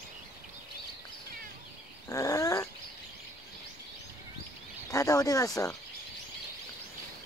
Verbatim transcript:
어? 다다 어디 갔어?